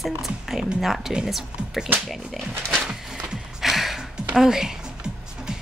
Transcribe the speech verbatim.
since I am not doing this freaking shiny thing. Okay.